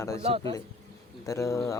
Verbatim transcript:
महाराज शिकले तर